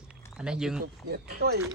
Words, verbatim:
anh ấy dừng